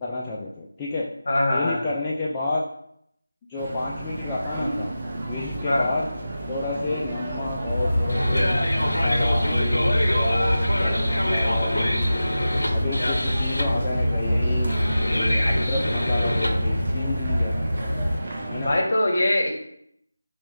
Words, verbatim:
करना चाहते थे, ठीक है। यही हाँ करने के बाद जो पाँच मिनट रखाना था, वही के बाद हाँ थोड़ा से नमक और थोड़ा से मसाला हल्दी और गरम मसाला, यही अभी कुछ चीज़ों हटाने का, यही ये अदरक मसाला बोल के तीन चीज़ है है ना। भाई, तो ये